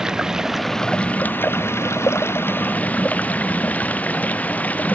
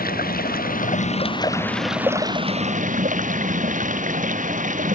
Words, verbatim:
(no speech)